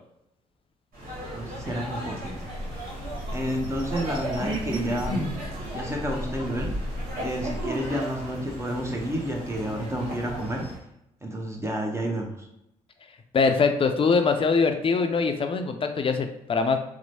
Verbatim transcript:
Será mejor. Entonces la verdad es que ya, ya se acabó este nivel. Eh, si quieres ya más noche podemos seguir, ya que ahora tengo que ir a comer. Entonces ya, ya ahí vemos. Perfecto, estuvo demasiado divertido y no, y estamos en contacto, Yasser, para más.